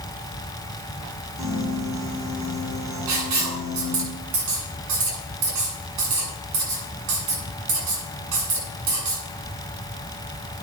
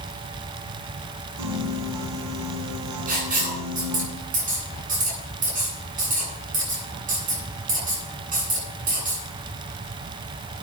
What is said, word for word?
(no speech)